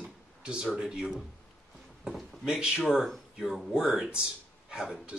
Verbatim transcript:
deserted you. Make sure your words haven't deserted you.